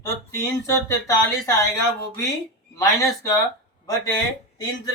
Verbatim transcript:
तो तीन सौ तैतालीस आएगा, वो भी माइनस का, बटे तीन